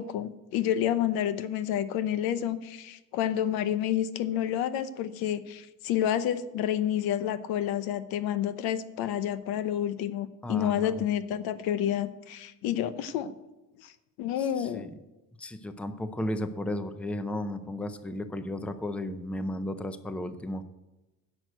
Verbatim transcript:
Y yo le iba a mandar otro mensaje con el eso, cuando Mario me dijo, es que no lo hagas porque si lo haces, reinicias la cola, o sea, te mando otra vez para allá, para lo último, y no vas a Ajá, tener tanta prioridad. Y yo, no. sí. Sí, yo tampoco lo hice por eso, porque dije, no, me pongo a escribirle cualquier otra cosa y me mando atrás para lo último.